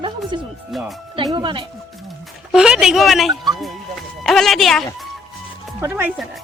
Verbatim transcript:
Dah habis itu. Nah. Tengok mana? Oh, tengok mana? Apa lagi dia? Foto mana?